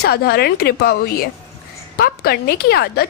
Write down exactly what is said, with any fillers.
साधारण कृपा हुई है। पाप करने की आदत